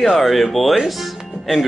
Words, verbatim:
How are you, boys and